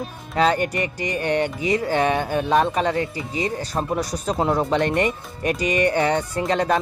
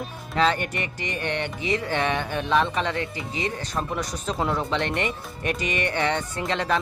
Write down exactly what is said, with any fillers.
এটি একটি গির, লাল কালারের একটি গির, সম্পূর্ণ সুস্থ, কোনো রোগবালাই নেই। এটি সিঙ্গেলের দাম